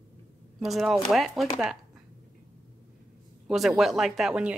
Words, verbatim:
Was it all wet? Look at that. Was it wet like that when you